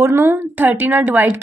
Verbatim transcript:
four नूं thirty नाल divide